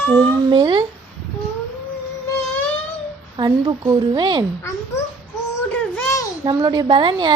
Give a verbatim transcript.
உம்மில் அன்பு கூறுவேன். நம்மளுடைய பலன் யார்?